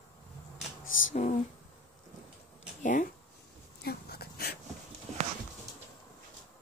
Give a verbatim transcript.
So, yeah. Now look.